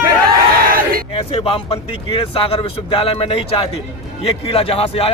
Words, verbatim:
ऐसे वामपंथी कीड़े सागर विश्वविद्यालय में नहीं चाहते। ये कीड़ा जहाँ से आया